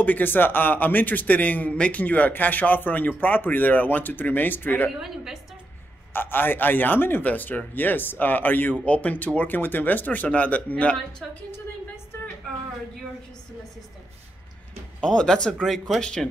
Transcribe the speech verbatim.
Because uh, uh, I'm interested in making you a cash offer on your property there at one two three Main Street. Are you an investor? I, I am an investor, yes. Uh, are you open to working with investors or not? That, not? Am I talking to the investor or you're just an assistant? Oh, that's a great question.